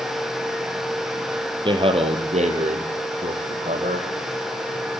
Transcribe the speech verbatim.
They huddled, wavering, close together.